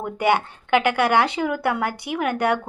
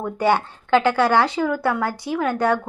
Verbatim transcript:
ಕಟಕ ರಾಶಿಯವರು ತಮ್ಮ ಜೀವನದ